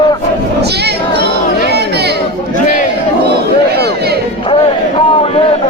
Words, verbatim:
Dziękujemy! Dziękujemy! Dziękujemy!